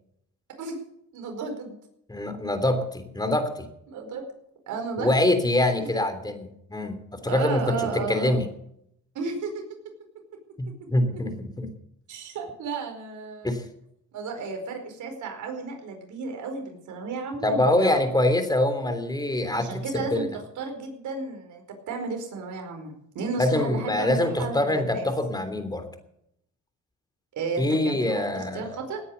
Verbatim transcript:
نضجت. ن- نضجتي نضجتي نضجت. اه نضجت. وعيتي يعني كده على الدنيا. امم افتكرت اه ما كنتش اه اه بتتكلمي. لا انا نض- آه، فرق شاسع قوي، نقلة كبيرة قوي بين ثانوية عامة طب اهو يعني وجامعة. كويسه، هم اللي قعدت عشان كده تسب لازم لنا. تختار جدا انت بتعمل ايه في ثانوية عامة. دي النصيحة اللي لازم احب انا لازم اقولها تختار انت للناس. بتاخد مع مين برضه. إيه، في انت كده كده قلت اختيار آه، خاطئ.